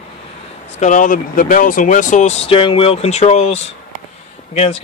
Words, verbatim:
It's got all the, the bells and whistles, steering wheel controls. Again, it's